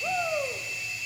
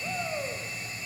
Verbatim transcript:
(no speech)